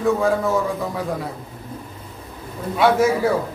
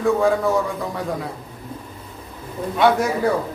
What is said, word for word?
लोग वरंगा और बताओ मैं था ना आप देख लो।